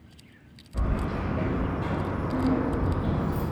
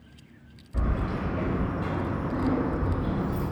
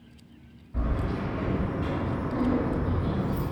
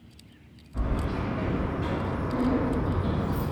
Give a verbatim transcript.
(no speech)